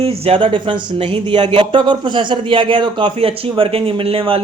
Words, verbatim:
ज़्यादा डिफरेंस नहीं दिया गया। ऑक्टा कोर प्रोसेसर दिया गया तो काफ़ी अच्छी वर्किंग मिलने वाली